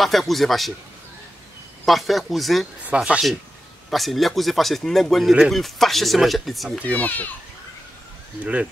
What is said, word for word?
Pas faire cousin fâché. Pas faire cousin fâché. Parce que les cousins fâchés, c'est nèg gwen depuis fâché c'est manchette. Il tire manchette. Il lève.